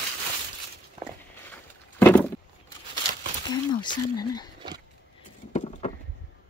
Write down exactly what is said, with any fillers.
Cái màu xanh nữa nè.